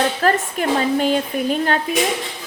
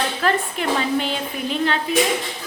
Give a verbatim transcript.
workers के मन में ये फीलिंग आती है